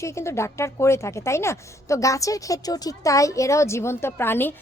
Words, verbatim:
কিন্তু ডাক্তার করে থাকে, তাই না? তো গাছের ক্ষেত্রেও ঠিক তাই, এরাও জীবন্ত প্রাণী।